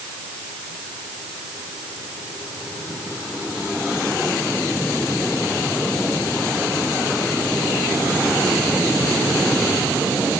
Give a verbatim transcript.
(no speech)